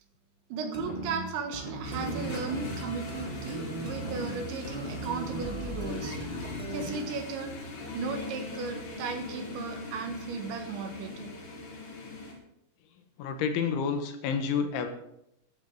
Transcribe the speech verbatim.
The group can function as a learning community with uh, rotating accountability roles: facilitator, note taker, timekeeper, and feedback moderator. Rotating roles ensure